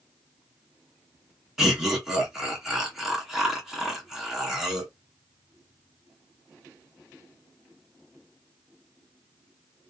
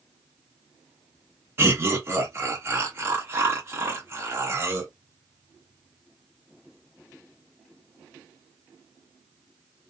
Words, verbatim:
(no speech)